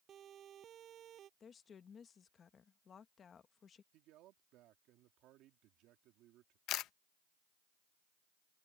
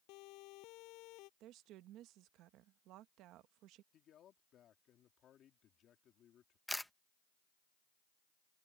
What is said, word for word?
There stood Missus Cutter, locked out, for she... He galloped back, and the party dejectedly returned.